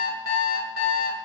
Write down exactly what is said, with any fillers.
(no speech)